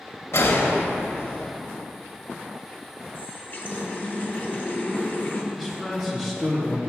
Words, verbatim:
Francis stood